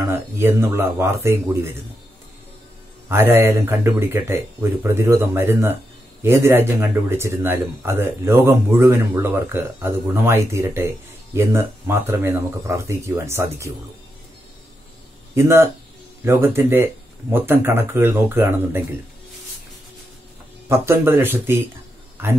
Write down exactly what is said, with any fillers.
എന്നുള്ള വാർത്തയും കൂടി വരുന്നു. ആരായാലും കണ്ടുപിടിക്കട്ടെ, ഒരു പ്രതിരോധ മരുന്ന് ഏത് രാജ്യം കണ്ടുപിടിച്ചിരുന്നാലും അത് ലോകം മുഴുവനും ഉള്ളവർക്ക് അത് ഗുണമായി തീരട്ടെ എന്ന് മാത്രമേ നമുക്ക് പ്രാർത്ഥിക്കുവാൻ സാധിക്കുകയുള്ളൂ. ഇന്ന് ലോകത്തിന്റെ മൊത്തം കണക്കുകൾ നോക്കുകയാണെന്നുണ്ടെങ്കിൽ പത്തൊൻപത് ലക്ഷത്തി